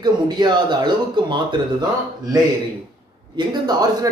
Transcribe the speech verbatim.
முடியாத அளவுக்கு மாத்துறது தான் லேயரிங். எங்க இந்த ஆரிஜினேட்